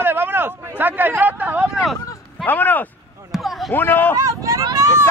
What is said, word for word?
Vámonos, saca y rota, vámonos. Vámonos. Uno.